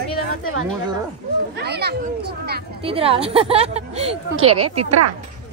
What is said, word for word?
मेरो मात्रै भने तित्रा के रे तित्रा